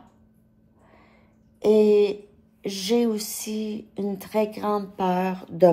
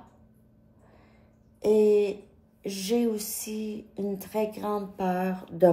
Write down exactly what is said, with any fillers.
Et j'ai aussi une très grande peur de